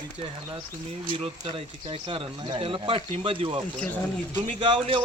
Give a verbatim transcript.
ह्याला तुम्ही विरोध करायची काय कारण नाही, त्याला पाठिंबा देऊ आपण. तुम्ही गाव